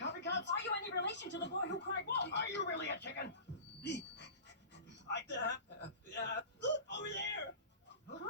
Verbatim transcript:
Copycats? Are you any relation to the boy who cried wolf? Are you really a chicken? I, uh, uh, uh, look over there!